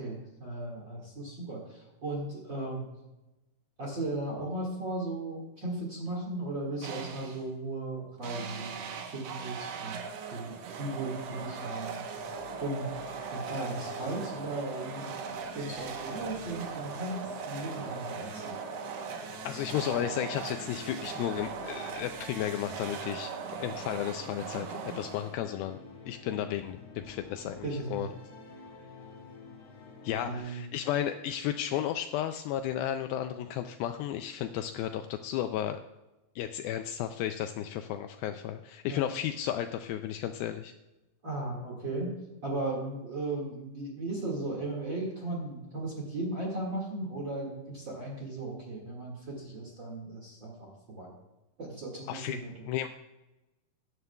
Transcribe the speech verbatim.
Äh, das ist super. Und ähm, hast du da auch mal vor, so Kämpfe zu machen oder willst du erstmal so nur reisen, Fitness und Übung und um ein kleines Haus oder willst du auch immer für einen Kampf? Also ich muss auch ehrlich sagen, ich habe es jetzt nicht wirklich nur gem äh, primär gemacht, damit ich im Fall eines Falls halt etwas machen kann, sondern ich bin da wegen dem Fitness eigentlich. Und ja, ich meine, ich würde schon auch Spaß mal den einen oder anderen Kampf machen. Ich finde, das gehört auch dazu, aber jetzt ernsthaft will ich das nicht verfolgen, auf keinen Fall. Ich bin auch viel zu alt dafür, bin ich ganz ehrlich. Ah, okay. Aber äh, wie, wie ist das so? M M A, kann man, kann man das mit jedem Alter machen? Oder gibt es da eigentlich so, okay, wenn man vierzig ist, dann ist es einfach vorbei. Das sollte man Auf nicht jeden, mehr machen. nee,